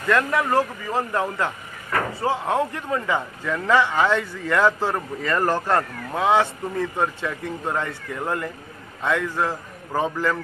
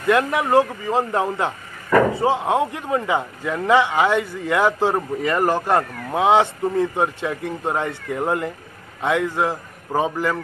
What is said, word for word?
जेन्ना लोक भिवून धांवता सो हांव कितें म्हणटा जेन्ना आयज ह्या तर ह्या लोकांक मास तुमी तर चॅकींग तर आयज केलोलें आयज प्रॉब्लेम